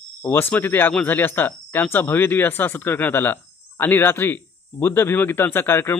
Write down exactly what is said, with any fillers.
वसमत येथे आगमन झाले असता त्यांचा भव्यदिव्य असा सत्कार करण्यात आला आणि रात्री बुद्ध भीमगीतांचा कार्यक्रम